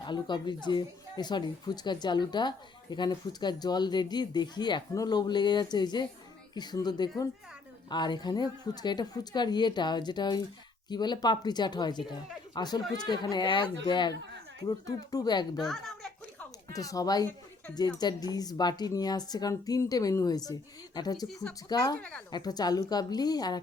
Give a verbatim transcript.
আলু কাবলির যে সরি ফুচকার যে আলুটা, এখানে ফুচকার জল রেডি। দেখি এখনও লোভ লেগে যাচ্ছে, ওই যে কি সুন্দর দেখুন। আর এখানে ফুচকা, এটা ফুচকার ইয়েটা যেটা ওই কী বলে পাপড়ি চাট হয়, যেটা আসল ফুচকা। এখানে এক ব্যাগ পুরো টুপ টুপ এক ব্যাগ। তো সবাই যে যা ডিশ বাটি নিয়ে আসছে, কারণ তিনটে মেনু হয়েছে, একটা হচ্ছে ফুচকা, একটা হচ্ছে আলু কাবলি, আর